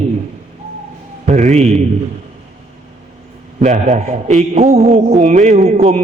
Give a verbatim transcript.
beri. Nah, iku hukume hukum